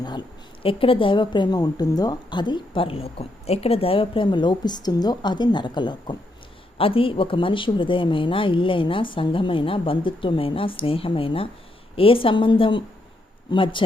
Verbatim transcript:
ఎక్కడ దైవ ప్రేమ ఉంటుందో అది పరలోకం, ఎక్కడ దైవ ప్రేమ లోపిస్తుందో అది నరకలోకం. అది ఒక మనిషి హృదయమైనా, ఇల్లైనా, సంఘమైనా, బంధుత్వమైనా, స్నేహమైనా, ఏ సంబంధం మధ్య